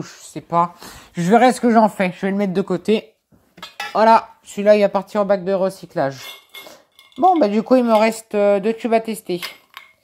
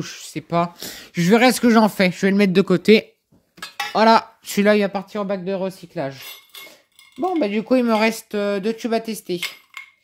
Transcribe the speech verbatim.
Je sais pas. Je verrai ce que j'en fais. Je vais le mettre de côté. Voilà. Celui-là, il va partir au bac de recyclage. Bon, bah du coup, il me reste euh, deux tubes à tester.